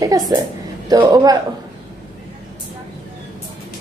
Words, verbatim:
ঠিক আছে। তো ওভার